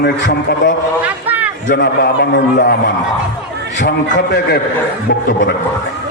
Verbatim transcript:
সম্পাদক জনাব আমানুল্লাহ আমান সংক্ষেপে বক্তব্য রাখবেন।